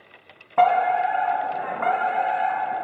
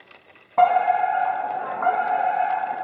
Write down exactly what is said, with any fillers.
(no speech)